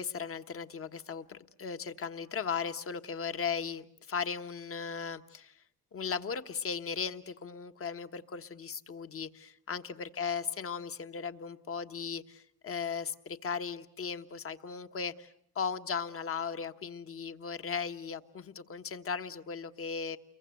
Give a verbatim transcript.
Questa era un'alternativa che stavo pr uhm, cercando di trovare, solo che vorrei fare un un lavoro che sia inerente comunque al mio percorso di studi, anche perché se no mi sembrerebbe un po' di, ehm, sprecare il tempo, sai, comunque ho già una laurea, quindi vorrei appunto concentrarmi su quello che